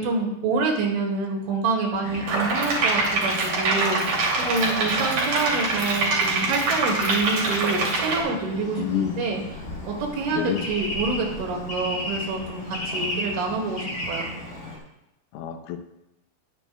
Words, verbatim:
좀 오래되면은 건강에 많이 안 좋을 것 같아 가지고 그런 일상생활에서 좀 활동을 늘리고 체력을 늘리고 싶은데 어떻게 해야 네. 될지 모르겠더라고요. 그래서 좀 같이 얘기를 나눠 보고 싶어요. 아 그렇